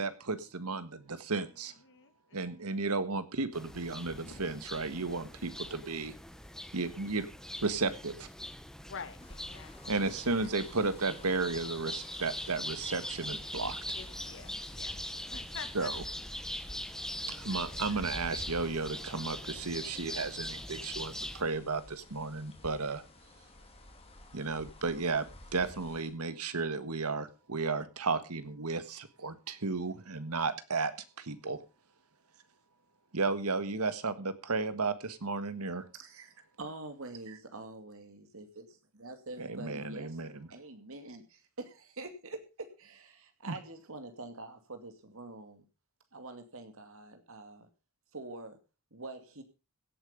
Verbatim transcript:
that puts them on the defense. And and you don't want people to be on the defense, right? You want people to be you, you receptive. Right. Yeah. And as soon as they put up that barrier, the res- that, that reception is blocked. Yeah. So I'm, I'm going to ask Yo-Yo to come up to see if she has anything she wants to pray about this morning. But, uh, you know, but yeah, definitely make sure that we are we are talking with or to and not at people. Yo, yo, you got something to pray about this morning? Or always, always. If it's nothing amen, but yes, amen. Amen. I just want to thank God for this room. I want to thank God uh, for what He